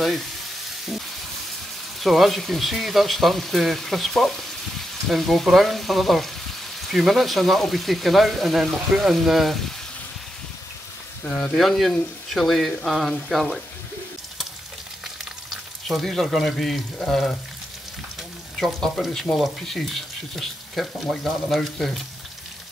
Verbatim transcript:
So as you can see, that's starting to crisp up and go brown. Another few minutes and that will be taken out, and then we'll put in the, uh, the onion, chilli and garlic. So these are going to be uh, chopped up into smaller pieces. She just kept them like that and out to